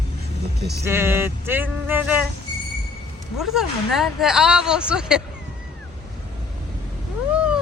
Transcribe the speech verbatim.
Şurada teslim. Ceddin nere? Burada mı? Nerede? Aa, Volkswagen.